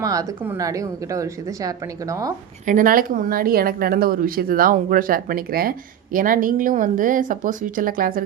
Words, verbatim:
அதுக்கு முன்னாடி உங்ககிட்ட ஒரு விஷயத்தை ஷேர் பண்ணிக்கணும். ரெண்டு நாளைக்கு முன்னாடி எனக்கு நடந்த ஒரு விஷயத்தை தான் உங்க கூட ஷேர் பண்ணிக்கிறேன். ஏன்னா நீங்களும் வந்து சப்போஸ் ஃபியூச்சரில் கிளாஸ்